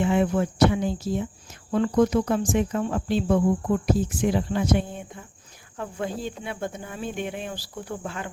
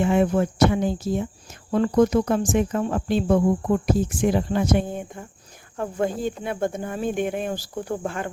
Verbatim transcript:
है वो अच्छा नहीं किया। उनको तो कम से कम अपनी बहू को ठीक से रखना चाहिए था। अब वही इतना बदनामी दे रहे हैं उसको, तो बाहर